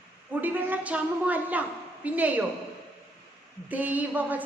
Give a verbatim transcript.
കുടിവെള്ളക്ഷാമമോ അല്ല, പിന്നെയോ ദൈവവചനം